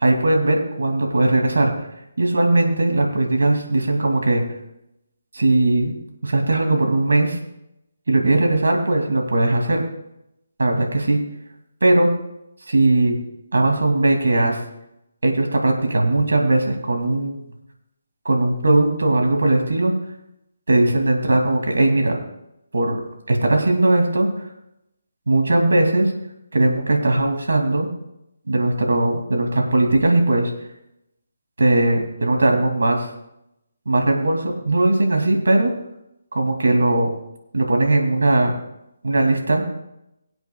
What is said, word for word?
Ahí puedes ver cuánto puedes regresar. Y usualmente las políticas dicen como que si usaste algo por un mes y lo quieres regresar, pues lo puedes hacer. La verdad es que sí. Pero si Amazon ve que has hecho esta práctica muchas veces con un, con un producto o algo por el estilo, te dicen de entrada como que, hey, mira, por estar haciendo esto, muchas veces creemos que estás abusando de, nuestro, de nuestras políticas y pues te, te daremos más, más reembolso. No lo dicen así, pero como que lo, lo ponen en una, una lista